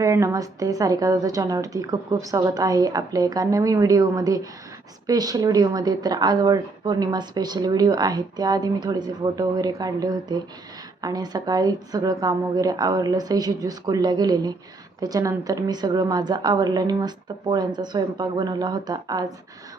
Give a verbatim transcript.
नमस्ते, सारिका दादा चॅनलवरती खूप खूप स्वागत आहे आपल्या एका नवीन व्हिडिओमध्ये, स्पेशल व्हिडिओमध्ये। तर आज वट पौर्णिमा स्पेशल व्हिडिओ आहे। त्याआधी मी थोडेसे फोटो वगैरे काढले होते आणि सकाळी सगळं काम वगैरे आवरलं। सईशुजू स्कूलला गेलेले, त्याच्यानंतर मी सगळं माझं आवरलं आणि मस्त पोळ्यांचा स्वयंपाक बनवला होता। आज